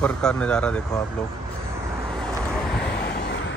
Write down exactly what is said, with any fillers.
प्रकार नज़ारा देखो आप लोग।